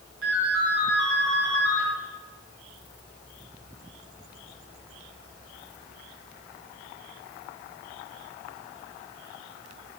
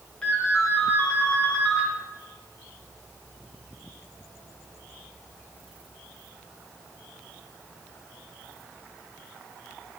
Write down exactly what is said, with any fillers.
(no speech)